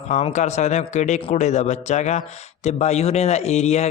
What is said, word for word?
Farm ਕਰ ਸਕਦੇ ਹੋ ਕਿਹੜੇ ਘੋੜੇ ਦਾ ਬੱਚਾ ਗਾ। ਤੇ ਬਾਈ ਹੋਰਾਂ ਦਾ ਏਰੀਆ